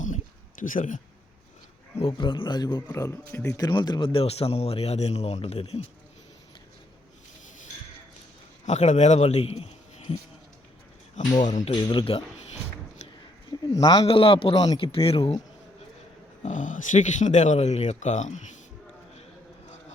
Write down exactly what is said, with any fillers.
ఉన్నాయి. చూసారుగా గోపురాలు, రాజగోపురాలు. ఇది తిరుమల తిరుపతి దేవస్థానం వారి ఆధీనంలో ఉంటుంది. ఇది అక్కడ వేదవల్లి అమ్మవారు ఉంటుంది ఎదురుగా. నాగలాపురానికి పేరు శ్రీకృష్ణదేవరాయల యొక్క